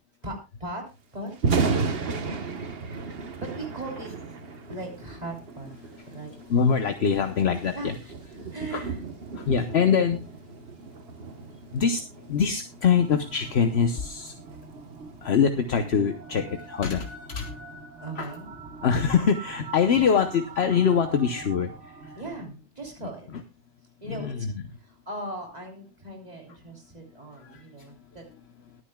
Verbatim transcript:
Pot? Pot? Pot? But we call it like hot pot, right? More likely something like that, yeah. Yeah, and then this this kind of chicken is. Uh, let me try to check it. Hold on. Uh-huh. I really want it. I really want to be sure. Yeah, just go ahead. You know, it's. Mm. Uh, I'm kind of interested on you know that